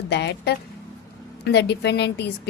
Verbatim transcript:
that the defendant is